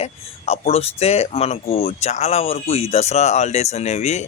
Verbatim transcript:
అప్పుడు వస్తే మనకు చాలా వరకు ఈ దసరా హాలిడేస్ అనేవి